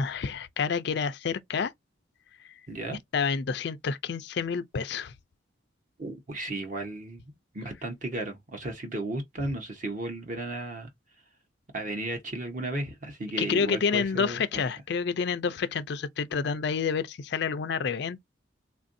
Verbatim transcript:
cara que era cerca ¿Ya? estaba en doscientos quince mil pesos. Uy, sí, igual bastante caro. O sea, si te gusta, no sé si volverán a, a venir a Chile alguna vez. Así Es que que creo que igual puede tienen dos ser fechas, bacán. creo que tienen dos fechas, entonces estoy tratando ahí de ver si sale alguna reventa.